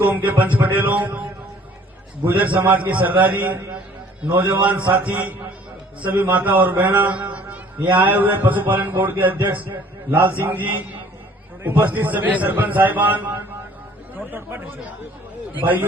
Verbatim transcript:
उनके पंच पटेलों, गुजर समाज की सरदारी, नौजवान साथी, सभी माता और बहना, यहाँ आए हुए पशुपालन बोर्ड के अध्यक्ष लाल सिंह जी, उपस्थित सभी सरपंच साहिबान, भाइयों